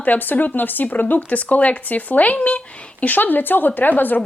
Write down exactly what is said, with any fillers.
абсолютно всі продукти з колекції Flamey і що для цього треба зробити.